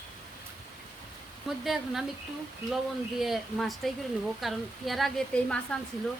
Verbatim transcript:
মধ্যে এখন আমি একটু লবণ দিয়ে মাছটাই করে নেব, কারণ এর আগে এই মাছ আনছিল